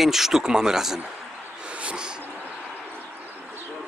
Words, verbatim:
Pięć sztuk mamy razem.